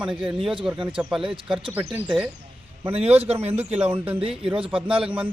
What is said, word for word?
మనకి నియోజకవర్గానికి చెప్పాలి. ఖర్చు పెట్టింటే మన నియోజకవర్గం ఎందుకు ఇలా ఉంటుంది. ఈరోజు పద్నాలుగు మంది